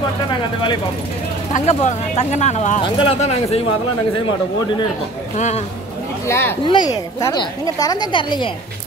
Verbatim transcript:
நாங்க அந்த வேலையை பார்ப்போம். தங்க போறோம். தங்கனானவா? தங்கலா தான் நாங்க செய்வோம். அதெல்லாம் நாங்க செய்ய மாட்டோம். ஓடினே இருப்போம். இல்லையே, நீங்க திறந்தே தரலையே.